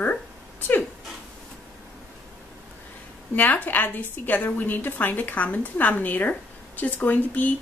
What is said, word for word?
two. Now to add these together, we need to find a common denominator, which is going to be